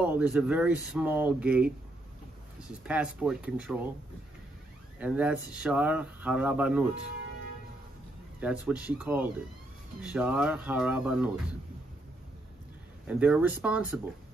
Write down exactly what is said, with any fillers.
Oh, there's a very small gate. This is passport control. And that's Sha'ar HaRabbanut. That's what she called it. Sha'ar HaRabbanut. And they're responsible.